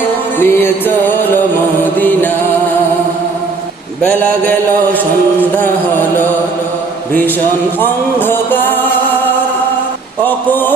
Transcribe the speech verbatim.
নিয়ে চলো মদিনা। বেলা গেল সন্ধ্যা হলো ভীষণ অন্ধকার।